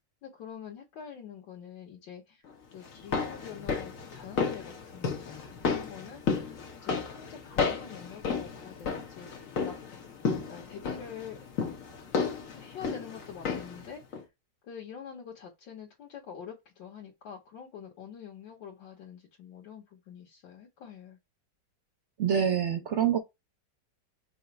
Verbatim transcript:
근데 그러면 헷갈리는 거는 이제 그 기후변화 자연재해 같은 거 그런 거는 이제 현재 가능한 영역이라고 해야 되는지 나 그러니까 대비를 해야 되는 것도 맞는데 그 일어나는 것 자체는 통제가 어렵기도 하니까 그런 거는 어느 영역으로 봐야 되는지 좀 어려운 부분이 있어요. 헷갈려요. 네. 그런 것